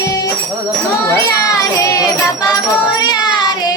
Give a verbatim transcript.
Morya रे Bappa Morya रे